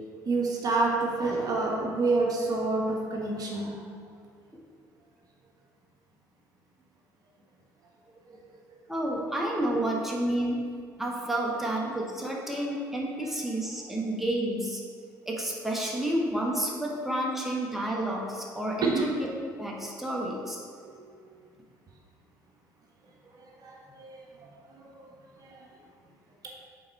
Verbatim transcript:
you start to feel a weird sort of connection. Oh, I know what you mean. I felt that with certain N P Cs in games, especially ones with branching dialogues or intricate backstories.